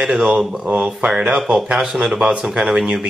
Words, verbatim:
All fired up, all passionate about some kind of a new beginning.